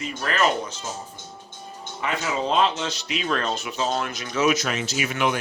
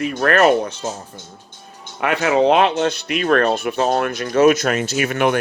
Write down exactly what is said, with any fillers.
derail as often. I've had a lot less derails with the all-engine GO trains, even though they